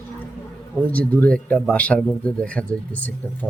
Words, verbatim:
ওই যে দূরে একটা বাসার মধ্যে দেখা যাইতেছে একটা